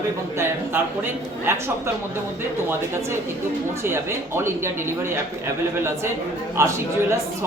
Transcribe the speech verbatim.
এবং তারপরে এক সপ্তাহের মধ্যে মধ্যে তোমাদের কাছে কিন্তু পৌঁছে যাবে। অল ইন্ডিয়া ডেলিভারি অ্যাভেলেবেল আছে। আশিক জুয়েলার্স